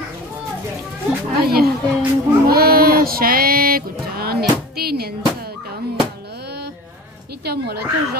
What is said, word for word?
Sẽ của cho nét tí nén sợ cho mùa lỡ ít cho mùa là cho